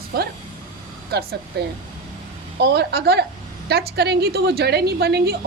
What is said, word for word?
Transfer कर सकते हैं। और अगर टच करेंगी तो वो जड़ें नहीं बनेंगी